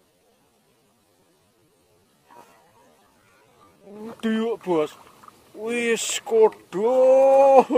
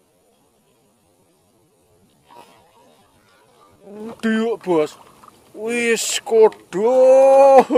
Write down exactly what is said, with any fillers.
Tiuk, Bos. Wis kodo.